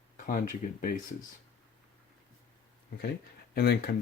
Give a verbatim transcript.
conjugate bases. Okay? And then